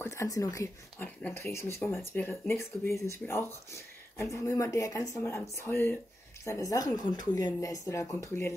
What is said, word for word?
kurz anziehen, okay, warte, dann drehe ich mich um, als wäre nichts gewesen. Ich bin auch einfach nur jemand, der ganz normal am Zoll seine Sachen kontrollieren lässt oder kontrollieren